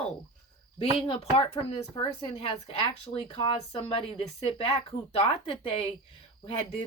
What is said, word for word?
no. Being apart from this person has actually caused somebody to sit back who thought that they had did